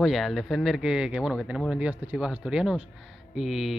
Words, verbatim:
Oye, el Defender que, que bueno, que tenemos vendido a estos chicos asturianos y